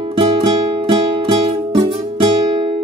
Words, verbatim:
(no speech)